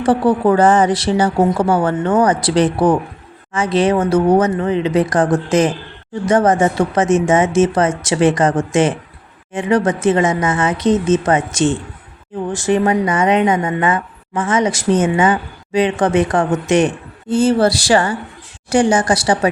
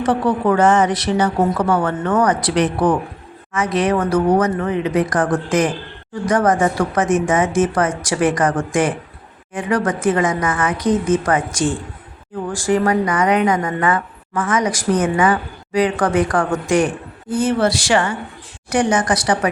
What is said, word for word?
ದೀಪಕ್ಕೂ ಕೂಡ ಅರಿಶಿಣ ಕುಂಕುಮವನ್ನು ಹಚ್ಚಬೇಕು. ಹಾಗೆ ಒಂದು ಹೂವನ್ನು ಇಡಬೇಕಾಗುತ್ತೆ. ಶುದ್ಧವಾದ ತುಪ್ಪದಿಂದ ದೀಪ ಹಚ್ಚಬೇಕಾಗುತ್ತೆ. ಎರಡು ಬತ್ತಿಗಳನ್ನು ಹಾಕಿ ದೀಪ ಹಚ್ಚಿ. ನೀವು ಶ್ರೀಮನ್ನಾರಾಯಣನನ್ನ ಮಹಾಲಕ್ಷ್ಮಿಯನ್ನ ಬೇಡ್ಕೋಬೇಕಾಗುತ್ತೆ. ಈ ವರ್ಷ ಇಷ್ಟೆಲ್ಲ ಕಷ್ಟಪಟ್ಟು